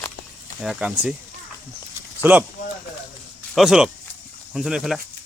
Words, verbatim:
এয়া কাঞ্চি সুলভ অ' সুলভ শুনচোন এইফালে